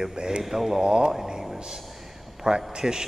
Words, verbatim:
He obeyed the law, and he was a practitioner